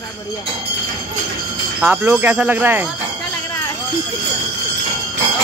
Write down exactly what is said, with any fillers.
बढ़िया। आप लोग कैसा लग रहा है? अच्छा लग रहा है।